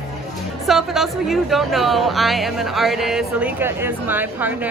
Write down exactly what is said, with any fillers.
So for those of you who don't know, I am an artist. Zalika is my partner